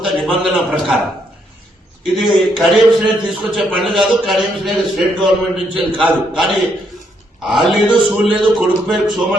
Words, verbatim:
నిబంధన ప్రకారం ఇది కడియం శ్రేణి తీసుకొచ్చే పని కాదు. కడియం శ్రేణి స్టేట్ గవర్నమెంట్ నుంచి కాదు. కానీ ఆళ్ళు లేదు, సూళ్ళు లేదు, కొడుకు పేరు సోమ